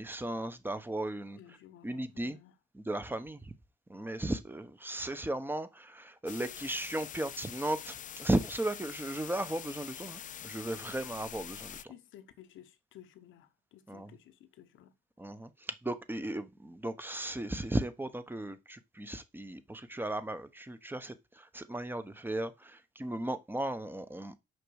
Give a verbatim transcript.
connaissance, d'avoir une, une idée de la famille. Mais euh, sincèrement, les questions pertinentes, c'est pour cela que je, je vais avoir besoin de toi. Hein. Je vais vraiment avoir besoin de toi. Tu sais que je suis toujours là. Tu sais mmh. que je suis toujours là. Mmh. Donc, et, donc c'est, c'est, c'est important que tu puisses, et, parce que tu as, la, tu, tu as cette, cette manière de faire qui me manque. Moi, on, on,